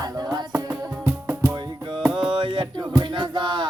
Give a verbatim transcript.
ভালো আছে। কই গো একটু হই না যা